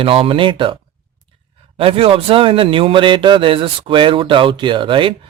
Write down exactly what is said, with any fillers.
denominator. Now if you observe in the numerator, there is a square root out here, right?